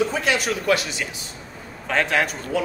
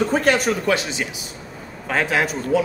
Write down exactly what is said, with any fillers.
The quick answer to the question is yes. If I had to answer with one